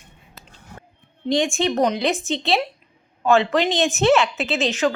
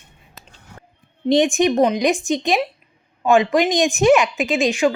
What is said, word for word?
নিয়েছি boneless chicken, অল্পই নিয়েছি, এক থেকে দেড়শো